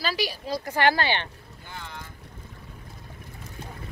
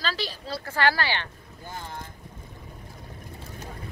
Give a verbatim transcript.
Nanti ke sana ya?